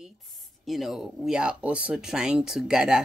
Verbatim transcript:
You know, we are also trying to gather